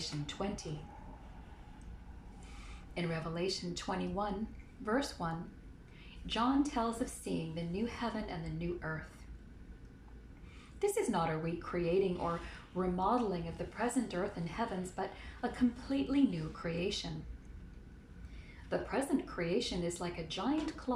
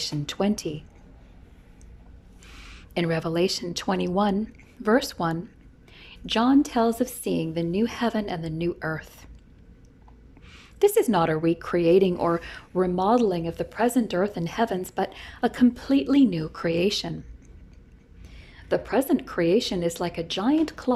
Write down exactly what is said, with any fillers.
twenty. In Revelation twenty-one, verse one, John tells of seeing the new heaven and the new earth. This is not a recreating or remodeling of the present earth and heavens, but a completely new creation. The present creation is like a giant clock